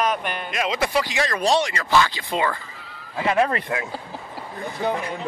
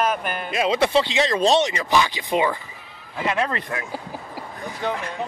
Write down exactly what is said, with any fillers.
Man. Yeah, what the fuck you got your wallet in your pocket for? I got everything. Let's go, man.